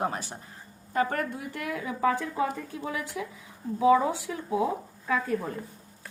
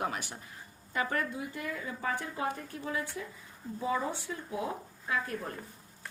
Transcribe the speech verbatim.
তমাশা। তারপরে দুইতে পাঁচের কতে কি বলেছে, বড় শিল্প কাকে বলে?